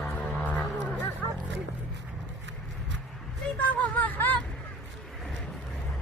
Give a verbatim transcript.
รีบมาผมมาครับ